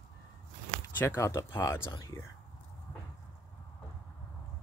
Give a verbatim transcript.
Check out the pods on here.